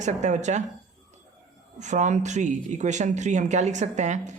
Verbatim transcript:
सकते हैं बच्चा फ्रॉम थ्री, इक्वेशन थ्री हम क्या लिख सकते हैं,